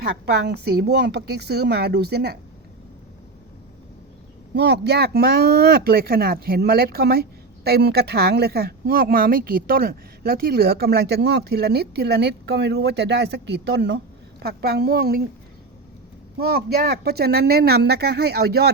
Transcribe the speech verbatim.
ผักปังสีม่วงป้ากิ๊กซื้อมาดูสิเนี่ยงอกยากมากเลยขนาดเห็นเมล็ดเขาไหมเต็มกระถางเลยค่ะงอกมาไม่กี่ต้นแล้วที่เหลือกำลังจะงอกทีละนิดทีละนิดก็ไม่รู้ว่าจะได้สักกี่ต้นเนาะผักปังม่วงนี่งอกยากเพราะฉะนั้นแนะนำนะคะให้เอายอด